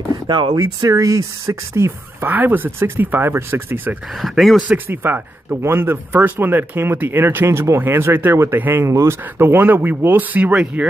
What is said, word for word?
Now, Elite Series sixty-five, was it sixty-five or sixty-six? I think it was sixty-five. The one, the first one that came with the interchangeable hands right there with the hang loose. The one that we will see right here